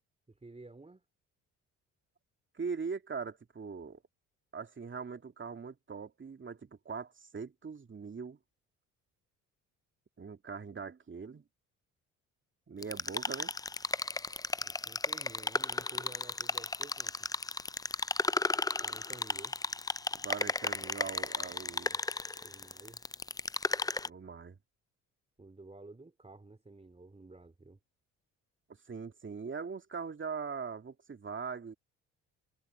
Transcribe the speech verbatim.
Você queria uma? Queria, cara, tipo, assim, realmente um carro muito top, mas tipo, quatrocentos mil em um carro daquele. Meia boca, né? quatrocentos mil, né? Não sei jogar aqui deve ser quanto? quarenta mil. quarenta mil ao, ao, ao mais. O do valor de um carro, né? Seminovo no Brasil. Sim, sim. E alguns carros da Volkswagen.